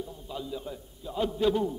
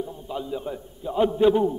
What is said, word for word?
का मुताल्लिक़ है कि अद्दबू